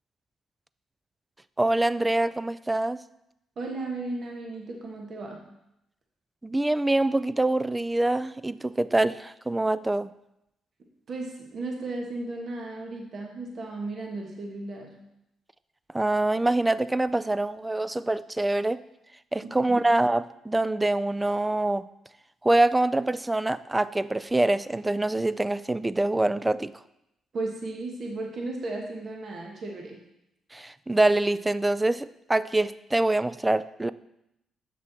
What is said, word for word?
Hola Andrea, ¿cómo estás? Hola, Melina, bien, ¿y tú cómo te va? Bien, bien, un poquito aburrida. ¿Y tú qué tal? ¿Cómo va todo? Pues no estoy haciendo nada ahorita, estaba mirando el celular. Ah, imagínate que me pasaron un juego súper chévere. Es como Ujú. una app donde uno juega con otra persona a qué prefieres. Entonces no sé si tengas tiempito de jugar un ratico. Pues sí, sí, porque no estoy haciendo nada chévere. Dale, listo. Entonces aquí es- te voy a mostrar.